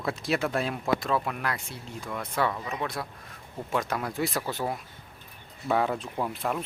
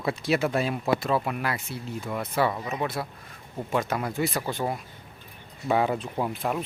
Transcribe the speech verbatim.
કહેતા હતા એમ પથરો પણ નાખી દીધો હશે, બરાબર છે। ઉપર તમે જોઈ શકો છો બાર હજુ કામ ચાલુ